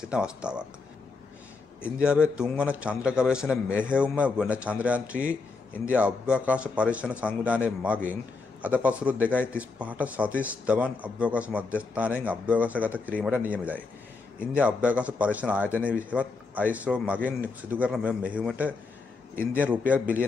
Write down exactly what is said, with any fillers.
සිට අවස්ථාවක්. ඉන්දියාවේ තුන්වන චන්ද්‍ර ගවේෂණ මෙහෙයුම වන චන්ද්‍රයාන් ත්‍රී ඉන්දියා අභ්‍යවකාශ පරීක්ෂණ සංවිධානයේ මගින් අද පසුරු දෙකයි තිස් පහට සතිස් දවන් අභ්‍යවකාශ මධ්‍යස්ථානයෙන් අභ්‍යවකාශගත කිරීමට නියමිතයි. ඉන්දියා අභ්‍යවකාශ පරීක්ෂණ ආයතනයේ විහිවත් අයිස්රෝ මගින් සිදු කරන මෙම මෙහෙයුමට ඉන්දියානු රුපියල් බිලියන